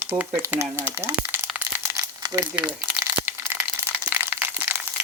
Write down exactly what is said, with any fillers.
పోపు పెడుతున్నాను అనమాట. కొద్దిగా